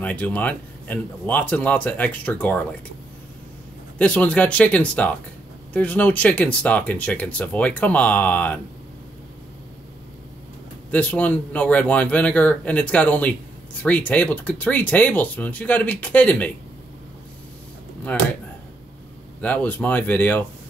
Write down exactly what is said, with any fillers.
I do mine, and lots and lots of extra garlic. This one's got chicken stock. There's no chicken stock in Chicken Savoy. Come on. This one, no red wine vinegar, and it's got only three table three tablespoons. You got to be kidding me. All right, that was my video.